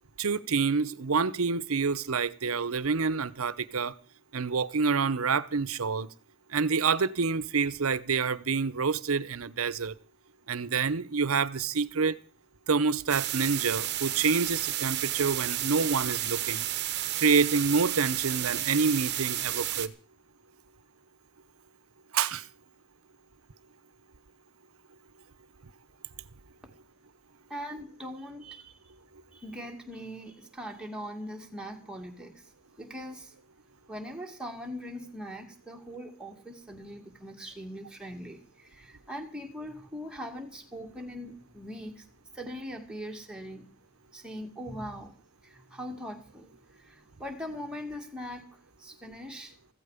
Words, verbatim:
Two teams. One team feels like they are living in Antarctica and walking around wrapped in shawls, and the other team feels like they are being roasted in a desert. And then you have the secret thermostat ninja who changes the temperature when no one is looking, creating more tension than any meeting ever could. And don't get me started on the snack politics because whenever someone brings snacks, the whole office suddenly become extremely friendly. And people who haven't spoken in weeks suddenly appear saying, saying, "Oh wow, how thoughtful." But the moment the snacks finish,